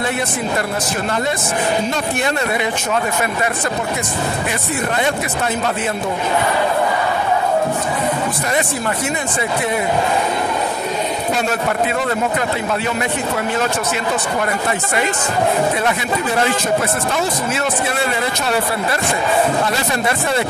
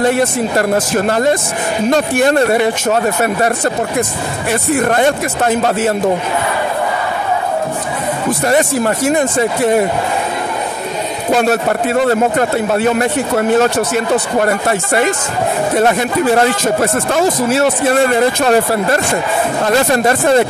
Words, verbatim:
leyes internacionales, no tiene derecho a defenderse porque es, es Israel que está invadiendo. Ustedes imagínense que cuando el Partido Demócrata invadió México en mil ochocientos cuarenta y seis, que la gente hubiera dicho, pues Estados Unidos tiene derecho a defenderse. ¿A defenderse de